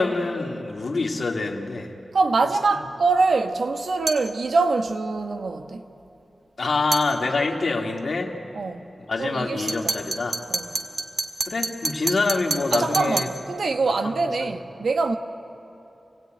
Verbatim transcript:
는 룰이 있어야 되는데. 그럼 마지막 거를 점수를 이 점을 주는 건 어때? 아, 내가 일 대 영인데 어. 마지막이 이 점짜리다? 어. 그래? 그럼 진 사람이 뭐 아, 나중에 잠깐만. 근데 이거 안 되네. 내가 뭐